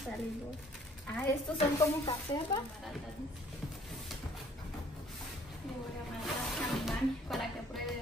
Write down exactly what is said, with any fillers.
Saludos. Ah, estos son como café, ¿va? Le voy a mandar a mi mami para que pruebe.